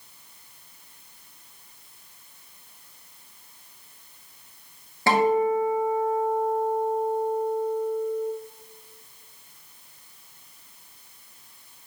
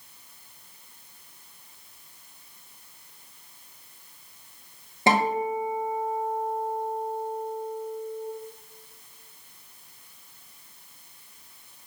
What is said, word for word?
(no speech)